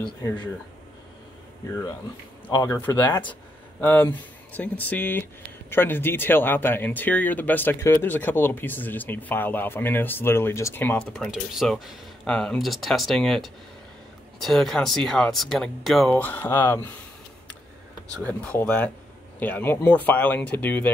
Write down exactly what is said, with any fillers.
Here's your your um, auger for that. Um, so you can see, tried to detail out that interior the best I could. There's a couple little pieces that just need filed off. I mean, this literally just came off the printer, so uh, I'm just testing it to kind of see how it's gonna go. Um, let's go ahead and pull that. Yeah, more, more filing to do there.